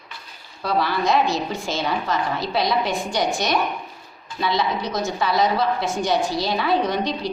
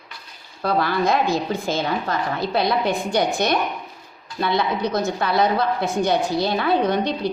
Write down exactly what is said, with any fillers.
இப்போ வாங்க அது எப்படி செய்யலான்னு பார்க்கலாம். இப்போ எல்லாம் பிசைஞ்சாச்சு, நல்லா இப்படி கொஞ்சம் தளர்வாக பிசைஞ்சாச்சு. ஏன்னா இது வந்து இப்படி